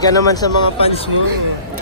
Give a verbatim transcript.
Ka naman sa mga fans mo.